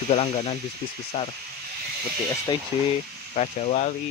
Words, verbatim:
juga langganan bis-bis besar seperti S T J, Raja Wali,